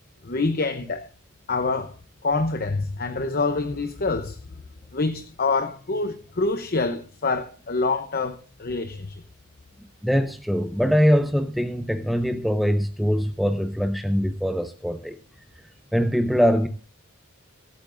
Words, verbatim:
weakened our confidence and resolving these skills, which are cru- crucial for a long-term relationship. That's true, but I also think technology provides tools for reflection before responding. When people are